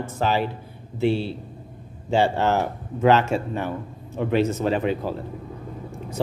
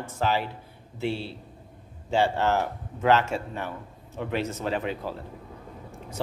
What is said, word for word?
outside the that uh, bracket now, or braces, whatever you call it.